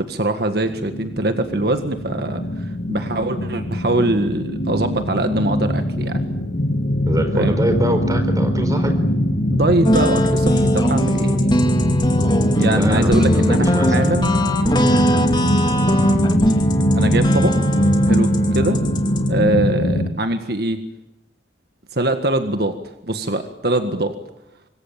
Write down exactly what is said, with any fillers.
بصراحة زايد شويتين تلاتة في الوزن، فبحاول بحاول أظبط على قد ما أقدر أكلي يعني. زي الفل، فاهم. دايت بقى وبتاع كده واكل صحي. دايت بقى وأكل صحي، طب أعمل إيه؟ يعني أنا عايز أقول لك إن أنا حالا أنا جايب طبق حلو كده، آه عامل فيه إيه؟ سلقت تلات بيضات. بص بقى، تلات بيضات